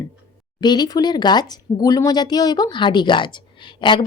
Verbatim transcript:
বেলি ফুলের গাছ গুল্ম জাতীয় এবং হার্ডি গাছ। একবার